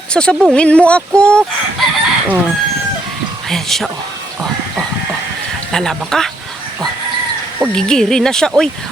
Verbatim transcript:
Sasabungin mo ako. Oh. Ayan siya, oh. Oh, oh, oh. Lalaban ka? Oh. Oh, gigiri na siya, oy.